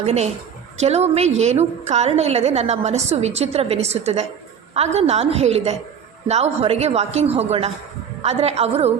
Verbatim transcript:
ಮಗನೇ, ಕೆಲವೊಮ್ಮೆ ಏನೂ ಕಾರಣ ಇಲ್ಲದೆ ನನ್ನ ಮನಸ್ಸು ವಿಚಿತ್ರವೆನಿಸುತ್ತದೆ. ಆಗ ನಾನು ಹೇಳಿದೆ, ನಾವು ಹೊರಗೆ ವಾಕಿಂಗ್ ಹೋಗೋಣ. ಆದರೆ ಅವರು